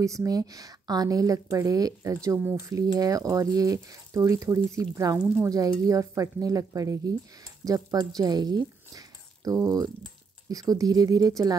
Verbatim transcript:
इसमें आने लग पड़े जो मूंगफली है और ये थोड़ी थोड़ी सी ब्राउन हो जाएगी और फटने लग पड़ेगी जब पक जाएगी। तो इसको धीरे धीरे चला